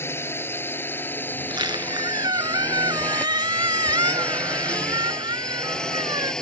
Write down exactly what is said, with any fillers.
(no speech)